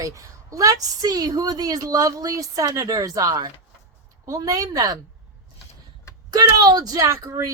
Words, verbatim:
Let's see who these lovely senators are. We'll name them. Good old Jack Reed.